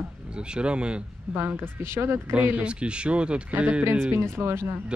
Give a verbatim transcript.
За вчера мы банковский счет открыли. Банковский счет открыли. Это, в принципе, несложно. Да.